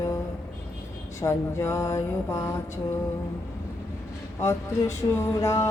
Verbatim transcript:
সঞ্জয় উবাচ অত্র সুরা